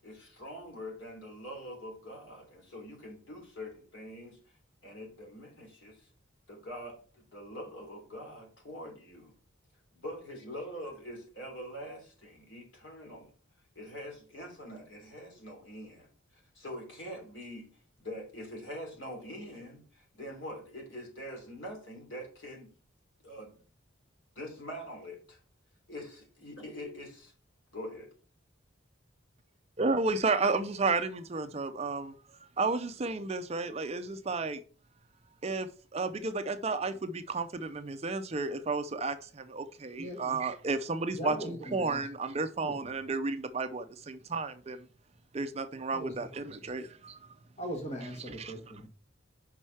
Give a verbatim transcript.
is stronger than the love of God. And so you can do certain things and it diminishes the God, the love of God toward you. But his love is everlasting, eternal. It has infinite, it has no end. So it can't be that if it has no end, then what? It is, there's nothing that can uh, dismantle it. It's, it, it, it's, go ahead. Yeah, wait, sorry, I, I'm so sorry, I didn't mean to interrupt. Um, I was just saying this, right? Like, it's just like, if, uh, because like I thought I would be confident in his answer if I was to ask him, okay, uh, if somebody's watching porn on their phone and then they're reading the Bible at the same time, then there's nothing wrong with that image, right? I was going to answer the question.